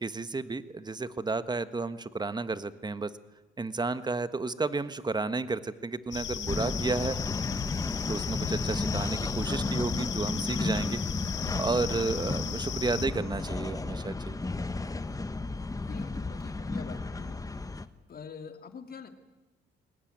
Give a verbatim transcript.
किसी से भी जैसे खुदा का है तो हम शुक्राना कर सकते हैं बस, इंसान का है तो उसका भी हम शुक्राना ही कर सकते हैं कि तूने अगर बुरा किया है तो उसमें कुछ अच्छा सिखाने की कोशिश की होगी जो हम सीख जाएँगे और अ, शुक्रिया अदा ही करना चाहिए हमेशा। जी। पर आपको क्या लग